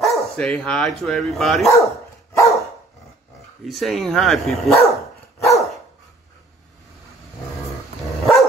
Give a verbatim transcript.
Say hi to everybody. He's saying hi, people.